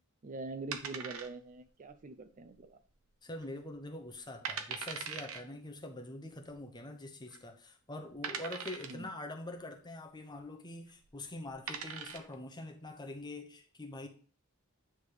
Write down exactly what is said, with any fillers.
या angry feel कर रहे हैं, क्या फील करते हैं मतलब आप? सर मेरे को तो देखो गुस्सा आता है, गुस्सा इसलिए आता है ना कि उसका वजूद ही खत्म हो गया ना जिस चीज का। और वो- और फिर इतना हम्म। आडंबर करते हैं, आप ये मान लो कि उसकी मार्केटिंग, उसका प्रमोशन इतना करेंगे कि भाई